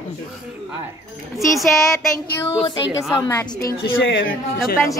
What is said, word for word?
谢谢 ，Thank you，Thank you so much，Thank you，有办事。